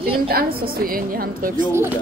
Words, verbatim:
Der nimmt alles, was du ihr in die Hand drückst.